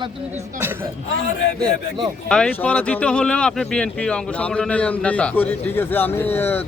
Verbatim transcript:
পরাজিত হলেও আপনি বিএনপি অঙ্গ সংগঠনের নেতা। ঠিক আছে, আমি